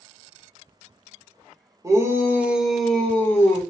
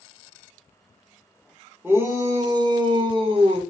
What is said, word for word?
Ooh.